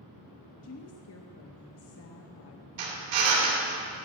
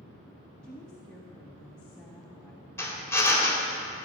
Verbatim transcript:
Jimmy Scarecrow had a sad life.